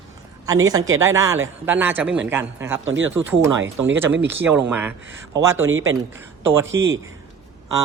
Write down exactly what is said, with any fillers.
อันนี้สังเกตได้หน้าเลยด้านหน้าจะไม่เหมือนกันนะครับตัวนี้จะทู่ๆหน่อยตรงนี้ก็จะไม่มีเขี้ยวลงมาเพราะว่าตัวนี้เป็นตัวที่